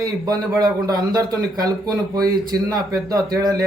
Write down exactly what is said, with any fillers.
ఇబ్బంది పడకుండా అందరితో కలుపుకొని పోయి చిన్న పెద్ద తేడా